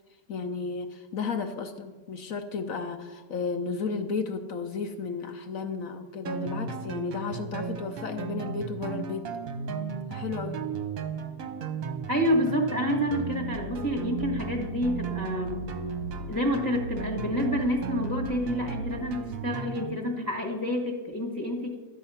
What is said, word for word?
يعني ده هدف اصلا، مش شرط يبقى آه، نزول البيت والتوظيف من احلامنا او كده، بالعكس يعني ده عشان تعرفي توفقي ما بين البيت وبره البيت. حلو قوي. ايوه بالظبط، انا عايزه اعمل كده فعلا. بصي يمكن الحاجات دي تبقى زي ما قلت لك، تبقى بالنسبه للناس الموضوع تافه، لا انت لازم تشتغلي، انت لازم تحققي ذاتك، انت انت